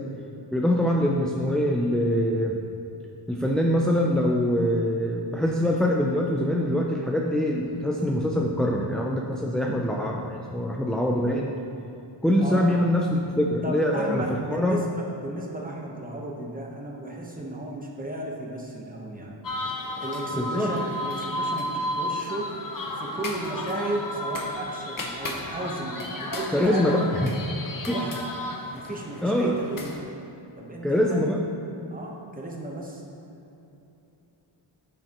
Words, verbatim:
بالاضافه طبعا لان اسمه ايه ال- الفنان مثلا لو آه، بحس بقى الفرق بين دلوقتي وزمان. دلوقتي الحاجات ايه تحس ان المسلسل متكرر، يعني عندك مثلا زي احمد الع... اسمه احمد العوضي باين، كل سنه اه. بيعمل نفس الفكره اللي هي طب انا في احمد الحاره. بالنسبه بالنسبه لاحمد العوضي ده، انا بحس ان هو مش بيعرف يمثل قوي يعني. بالظبط. الاكسبريشن الاكسبريشن بتاعت وشه في كل المشاهد، سواء اكشن او او في ال- اي كاريزما حاجه، بقى. وحش. مفيش مفيش اي اه كاريزما. طب انت كاريزما بقى. بقى اه كاريزما بس.